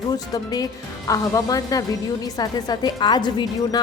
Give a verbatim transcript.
રોજ તમને આ હવામાનના વિડીયોની સાથે સાથે આ જ વિડીયોના